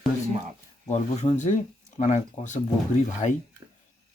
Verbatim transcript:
গল্প শুনছি মানে কত বকরি ভাই